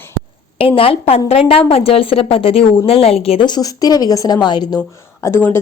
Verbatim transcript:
എന്നാൽ പന്ത്രണ്ടാം പഞ്ചവത്സര പദ്ധതി ഊന്നൽ നൽകിയത് സുസ്ഥിര വികസനമായിരുന്നു. അതുകൊണ്ട്